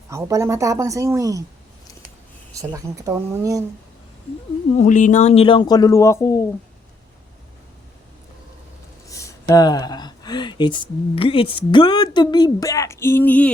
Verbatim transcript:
Ako pala matapang sa'yo eh. Sa laking katawan mo niyan. Huli na nila ang kaluluwa ko. Ah, it's it's good to be back in here.